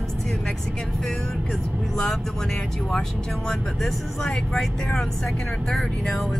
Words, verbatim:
to Mexican food, because we love the Wenatchee, Washington one, but this is like right there on second or third, you know.